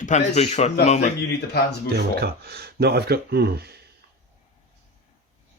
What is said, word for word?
the Panzer boost for at the moment. You need the Panzer boost for. No, I've got. Mm.